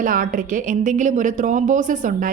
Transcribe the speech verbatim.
ആർട്ടറിക്ക് എന്തെങ്കിലും ഒരു ത്രോംബോസിസ് ഉണ്ടായി